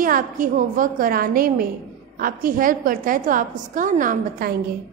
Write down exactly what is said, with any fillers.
आपकी होमवर्क कराने में आपकी हेल्प करता है तो आप उसका नाम बताएंगे।